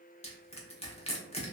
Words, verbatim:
(no speech)